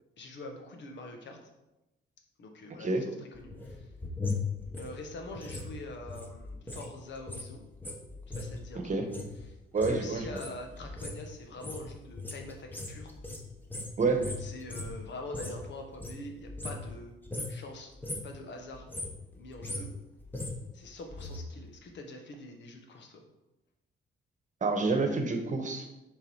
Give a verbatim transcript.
J'ai joué à beaucoup de Mario Kart, donc euh, voilà, une Ok. licence très connue. Euh, récemment, j'ai joué à euh, Forza Horizon, je sais pas si ça te dit un Ok. truc. Ouais, Et ouais, je vois, aussi je vois. à Trackmania, c'est vraiment un jeu de time attack pur, où le but Ouais. c'est euh, vraiment d'aller d'un point A à un point B, il n'y a pas de chance, pas de hasard mis en jeu, c'est cent pour cent skill. Est-ce que t'as déjà fait des, des jeux de course toi? Alors, j'ai jamais fait de jeu de course.